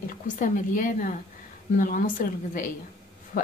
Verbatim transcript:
الكوسة مليانة من العناصر الغذائية،